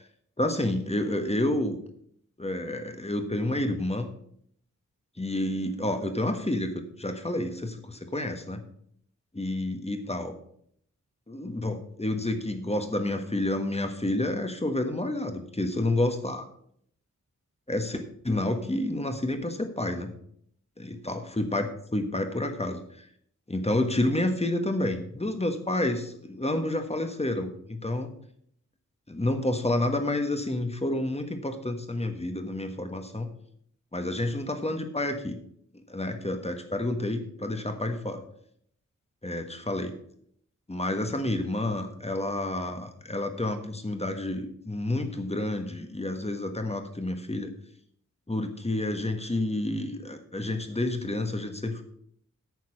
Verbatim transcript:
Então, assim, eu, eu, é, eu tenho uma irmã e, ó, eu tenho uma filha, que eu já te falei, você, você conhece, né? E, e tal. Bom, eu dizer que gosto da minha filha, minha filha é chover no molhado, porque se eu não gostar, é sinal que não nasci nem para ser pai, né? E tal, fui pai, fui pai por acaso. Então eu tiro minha filha também. Dos meus pais, ambos já faleceram. Então não posso falar nada, mas assim, foram muito importantes na minha vida, na minha formação. Mas a gente não está falando de pai aqui, né? Que eu até te perguntei para deixar pai de fora. É, te falei. Mas essa minha irmã, ela, ela tem uma proximidade muito grande e às vezes até maior do que minha filha, porque a gente, a gente desde criança, a gente sempre